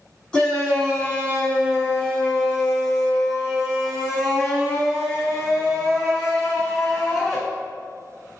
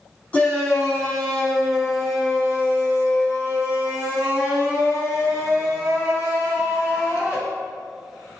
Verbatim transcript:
(no speech)